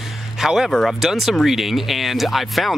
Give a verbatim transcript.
However, I've done some reading and I've found